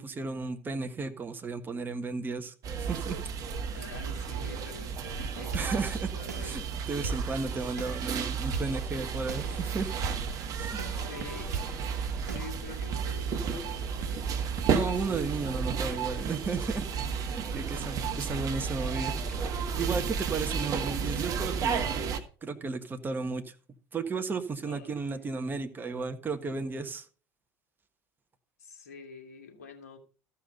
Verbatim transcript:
pusieron un P N G como sabían poner en Ben diez. De vez en cuando te mandaban un P N G por ahí. No, uno de niño no notaba igual. que está buenísimo video. Igual, ¿qué te parece? No, yo creo que, creo que lo explotaron mucho. Porque igual solo funciona aquí en Latinoamérica, igual. Creo que Ben diez. Sí, bueno,